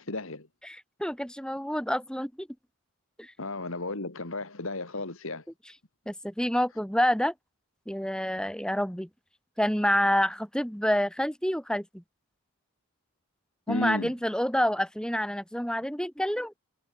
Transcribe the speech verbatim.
في داهية. ما كانش موجود أصلًا. آه، ما أنا باقول لك كان رايح في داهية خالص يعني. بس في موقف بقى ده يا يا ربي، كان مع خطيب خالتي وخالتي. هُم قاعدين إمم. في الأوضة وقافلين على نفسهم وقاعدين بيتكلموا.